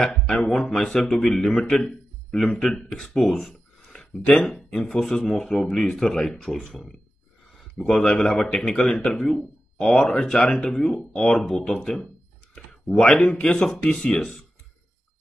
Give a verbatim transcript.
I want myself to be limited, limited exposed, then Infosys most probably is the right choice for me, because I will have a technical interview or a H R interview or both of them. While in case of T C S,